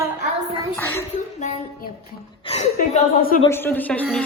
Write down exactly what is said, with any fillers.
Al sen şunu tut, ben yapayım. Peki asansör başına düşer şimdi.